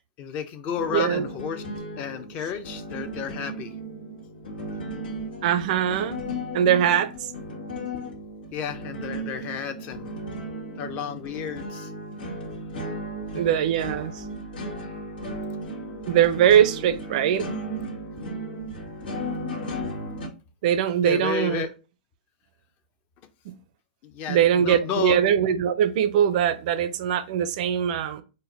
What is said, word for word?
If they can go around in Yes. horse and carriage, they're they're happy. Uh huh. And their hats. Yeah, and their their hats and their long beards. The yes. They're very strict, right? They don't. They They're very don't. very yeah. They don't No get no together with other people that that it's not in the same. Um,